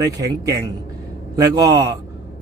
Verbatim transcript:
ได้แข็งแกร่งและก็